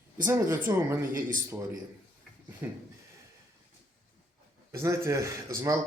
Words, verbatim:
І саме для цього в мене є історія. Ви знаєте, з